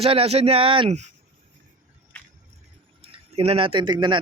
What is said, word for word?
Saan, asan yan? Tingnan natin, tingnan natin.